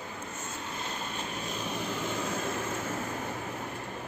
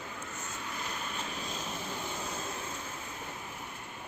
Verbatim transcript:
(no speech)